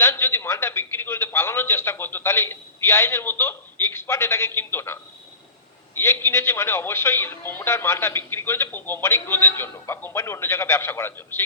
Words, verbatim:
Instant যদি মালটা বিক্রি করে পালানোর চেষ্টা করতো তাহলে টিআইএস মতো এক্সপার্ট এটাকে কিনতো না। ইয়ে কিনেছে মানে অবশ্যই প্রমোটার মালটা বিক্রি করেছে কোম্পানি গ্রোথের জন্য বা কোম্পানি অন্য জায়গায় ব্যবসা করার জন্য।